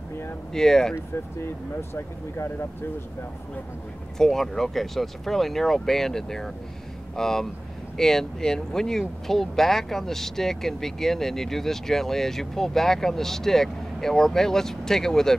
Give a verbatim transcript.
P M, yeah. three fifty. The most I could, we got it up to is about four hundred. four hundred, okay. So it's a fairly narrow band in there. Um, and, and when you pull back on the stick and begin, and you do this gently, as you pull back on the stick, or maybe let's take it with a